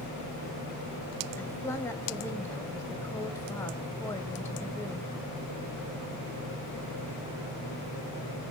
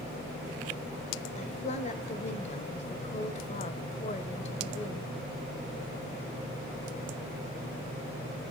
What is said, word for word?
I flung up the window as the cold fog poured into the room.